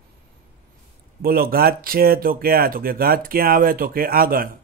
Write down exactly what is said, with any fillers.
બોલો ઘાત છે તો કે આ, તો કે ઘાત ક્યાં આવે તો કે આગળ,